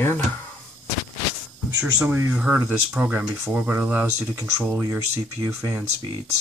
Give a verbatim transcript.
And I'm sure some of you have heard of this program before, but it allows you to control your C P U fan speeds.